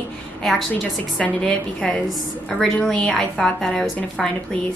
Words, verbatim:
I actually just extended it because originally I thought that I was going to find a place